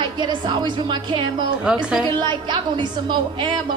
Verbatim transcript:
Yeah, that's always been my camo. Okay. It's looking like y'all gonna need some more ammo.